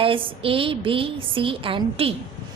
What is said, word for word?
as A, B, C and D.